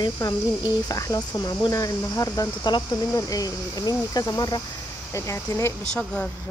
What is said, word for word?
ازيكم عاملين ايه؟ في احلى وصفه مع منى. النهارده انتوا طلبتوا منه مني كذا مره الاعتناء بشجر